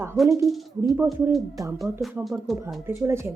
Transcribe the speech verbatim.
তাহলে কি কুড়ি বছরের দাম্পত্য সম্পর্ক ভাঙতে চলেছেন?